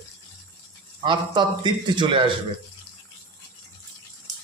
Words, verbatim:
আত্মার তৃপ্তি চলে আসবে।